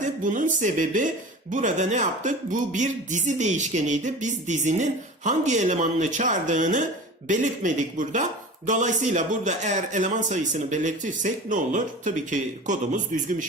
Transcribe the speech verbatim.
Bunun sebebi burada ne yaptık? Bu bir dizi değişkeniydi. Biz dizinin hangi elemanını çağırdığını belirtmedik burada. Dolayısıyla burada eğer eleman sayısını belirtirsek ne olur? Tabii ki kodumuz düzgün bir